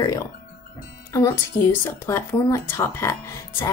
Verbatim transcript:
material. I want to use a platform like Top Hat to